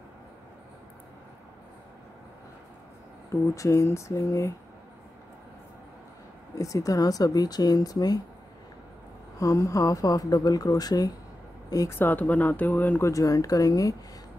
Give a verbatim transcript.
To chains लेंगे। इसी तरह सभी चेन्स में हम हाफ हाफ डबल क्रोशे एक साथ बनाते हुए उनको जॉइंट करेंगे